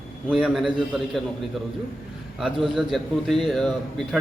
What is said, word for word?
હું અહીંયા મેનેજર તરીકે નોકરી કરું છું. આજ રોજ જેતપુરથી પીઠા